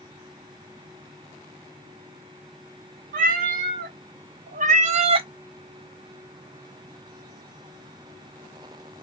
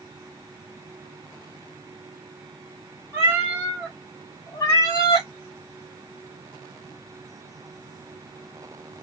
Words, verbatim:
(no speech)